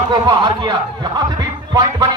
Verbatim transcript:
को बाहर किया, यहाँ से भी पॉइंट बनी।